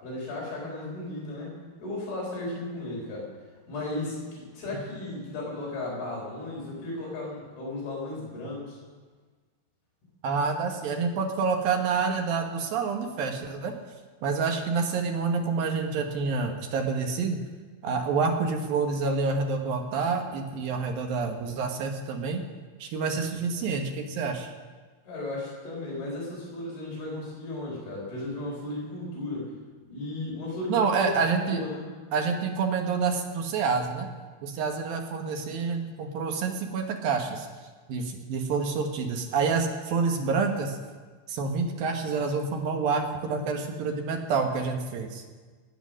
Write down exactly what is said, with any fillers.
Pra deixar a chácara mais bonita, né? Eu vou falar certinho com ele, cara. Mas será que, que dá pra colocar balões? Eu queria colocar alguns balões brancos. Ah, dá sim. A gente pode colocar na área da- do salão de festas, né? Mas eu acho que na cerimônia, como a gente já tinha estabelecido, a- o arco de flores ali ao redor do altar e, e ao redor da- dos acessos também, acho que vai ser suficiente. O que que você acha? Cara, eu acho que também. Mas essas flores a gente vai conseguir onde, cara? Porque já tem uma floricultura. E uma Não, floricultura é, a muito boa, né? gente, a gente encomendou da, do Ceasa, né? O Ceasa ele vai fornecer, a gente comprou cento e cinquenta caixas de, de flores sortidas. Aí as flores brancas, que são vinte caixas, elas vão formar o arco com aquela estrutura de metal que a gente fez.